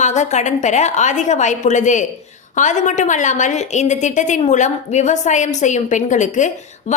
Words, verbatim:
கடன் பெற அதிக வாய்ப்புள்ளது. அது மட்டுமல்லாமல் இந்த திட்டத்தின் மூலம் விவசாயம் செய்யும் பெண்களுக்கு